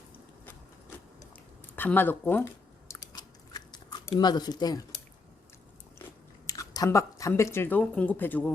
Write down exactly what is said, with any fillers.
밥맛 없고 입맛 없을 때 단박, 단백질도 공급해주고